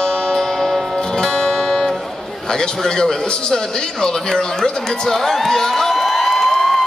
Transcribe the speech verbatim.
I guess we're going to go with, this is uh, Dean rolling here on rhythm guitar and piano.